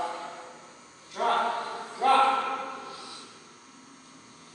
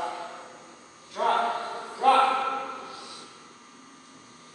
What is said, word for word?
Drop. Drop.